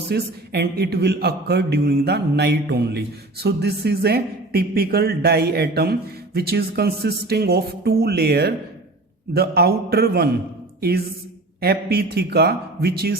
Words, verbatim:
and it will occur during the night only. So this is a typical diatom which is consisting of two layers. The outer one is epitheca, which is